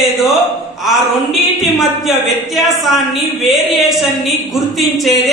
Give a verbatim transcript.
ఏదో ఆ రెండింటి మధ్య వ్యత్యాసాన్ని వేరియేషన్ ని గుర్తించేదే